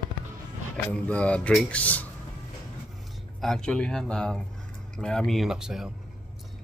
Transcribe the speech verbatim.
and uh, drinks. Actually, ha, na, may aminin ako sa'yo.